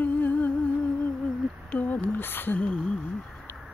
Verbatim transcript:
또 무슨